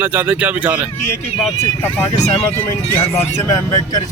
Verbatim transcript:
चाहते क्या विचार है कि एक ही बात से इत्तेफाक सहमत हूँ मैं इनकी हर बात से। मैं अम्बेडकर